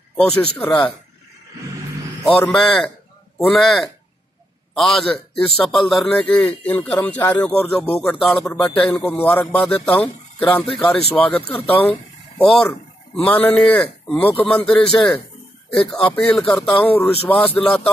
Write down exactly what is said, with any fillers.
कोशिश कर रहा है। और मैं उन्हें आज इस सफल धरने की इन कर्मचारियों को और जो भूख हड़ताल पर बैठे इनको मुबारकबाद देता हूं, क्रांतिकारी स्वागत करता हूं और माननीय मुख्यमंत्री से एक अपील करता हूं और विश्वास दिलाता हूं